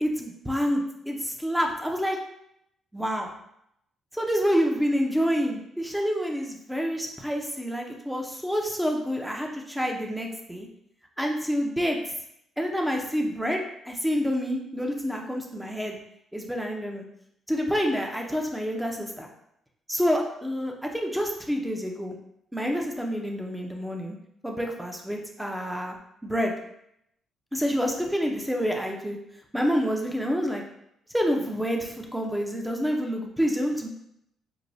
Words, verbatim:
It banged, it slapped. I was like, wow. So this is what you've been enjoying. The Shelly is very spicy. Like it was so so good. I had to try it the next day. Until date, anytime I see bread, I see Indomie. The only thing that comes to my head is bread and Indomie. To the point that I taught my younger sister. So l- I think just three days ago, my younger sister made Indomie in the morning for breakfast with uh bread. So she was cooking it the same way I do. My mom was looking, I was like, "What kind of weird food combo is this? It does not even look. Please don't